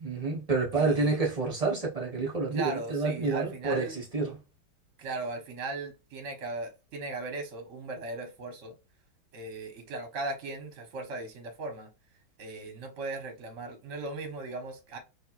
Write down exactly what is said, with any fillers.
Ujú. Pero el padre tiene que esforzarse para que el hijo lo tire, no Claro, te va a sí, al tirar por final, existir. claro, al final tiene que, haber- tiene que haber eso, un verdadero esfuerzo. Eh, y claro, cada quien se esfuerza de distinta forma. Eh, no puedes reclamar, no es lo mismo, digamos,